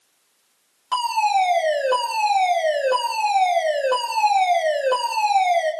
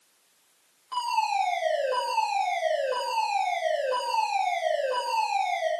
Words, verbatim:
(no speech)